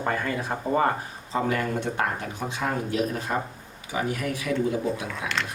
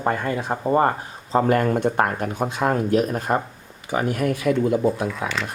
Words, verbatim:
ไปให้นะครับเพราะว่าความแรงมันจะต่างกันค่อนข้างเยอะนะครับก็อันนี้ให้แค่ดูระบบต่างๆนะครับ